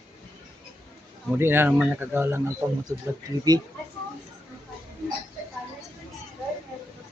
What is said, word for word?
Muli na naman nakagalang ang Pang Motovlog T V.